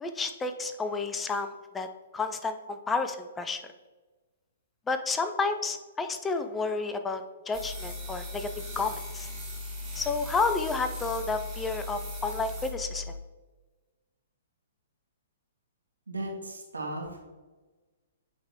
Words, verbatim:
which takes away some of that constant comparison pressure. But sometimes I still worry about judgment or negative comments. So, how do you handle the fear of online criticism? That's tough.